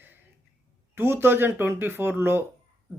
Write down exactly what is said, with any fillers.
two thousand twenty ఫోర్లో